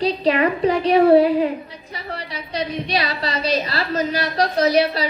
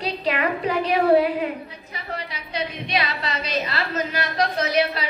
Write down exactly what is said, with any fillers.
के कैंप लगे हुए हैं। अच्छा हुआ डॉक्टर दीदी आप आ गई। आप मुन्ना को पोलियो